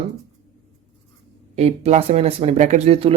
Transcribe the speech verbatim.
এই প্লাসে মাইনাসে মানে ব্র্যাকেট যদি তুলে